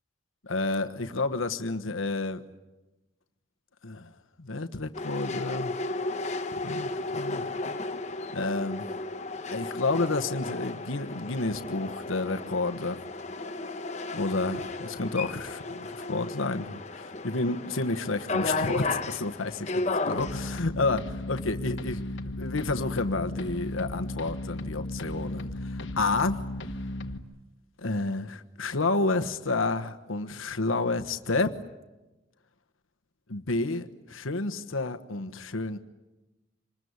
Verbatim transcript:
Äh, ich glaube, das sind äh, Weltrekorde. Äh, ich glaube, das sind Guinness-Buch der Rekorde. Oder es könnte auch Sport sein. Ich bin ziemlich schlecht im Sport, so weiß ich nicht. Aber okay, ich, ich, wir versuchen mal die Antworten, die Optionen. A. Äh, schlauester und schlaueste. B. Schönster und schön,